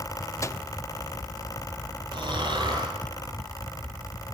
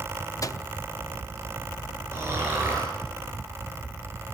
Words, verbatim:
(no speech)